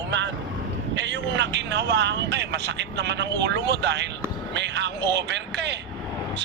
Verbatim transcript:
Man, eh yung naginhawahan ka eh, masakit naman ang ulo mo dahil may hangover ka eh.